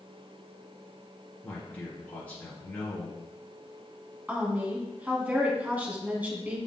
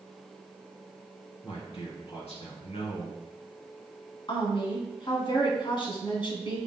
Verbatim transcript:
My dear Potsdam, no. Ah me, how very cautious men should be!